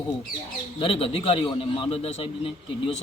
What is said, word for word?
દરેક અધિકારીઓને મામલતદાર સાહેબને ટીડીઓ